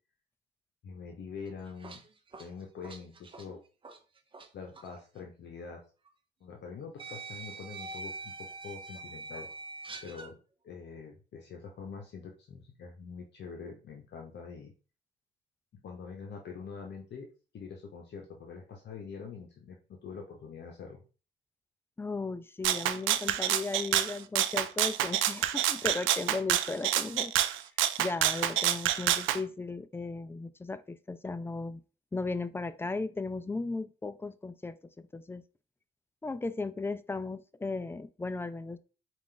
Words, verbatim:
y me liberan, también me pueden incluso dar paz, tranquilidad. Bueno, también en otros casos también me ponen un poco, un poco sentimental, pero eh, de cierta forma siento que su música es muy chévere, me encanta y cuando vengan a Perú nuevamente quiero ir a su concierto, porque la vez pasada vinieron y no tuve la oportunidad de hacerlo. Uy, sí, a mí me encantaría ir al concierto de Kenny, pero aquí en Venezuela, como ya lo tenemos muy difícil, eh, muchos artistas ya no, no vienen para acá y tenemos muy, muy pocos conciertos, entonces, aunque siempre estamos, eh, bueno, al menos